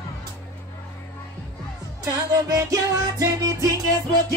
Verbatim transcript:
Now go break your heart, anything is broken.